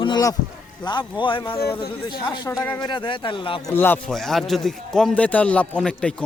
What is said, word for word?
কোনো লাভ লাভ হয় মাঝে মাঝে যদি সাতশো টাকা করে দেয় তাহলে লাভ লাভ হয়, আর যদি কম দেয় তাহলে লাভ অনেকটাই কম।